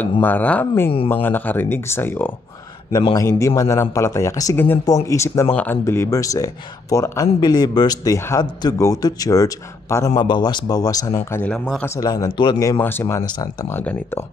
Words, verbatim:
maraming mga nakarinig sa'yo na mga hindi mananampalataya, kasi ganyan po ang isip ng mga unbelievers eh. For unbelievers, they have to go to church para mabawas-bawasan ng kanilang mga kasalanan, tulad ngayong mga Semana Santa, mga ganito.